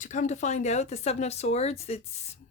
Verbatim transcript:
to come to find out, the Seven of Swords, it's